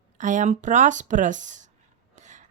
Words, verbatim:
I am prosperous.